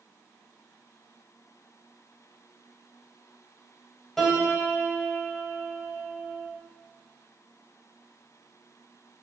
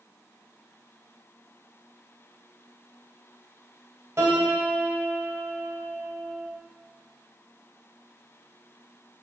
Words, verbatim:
(no speech)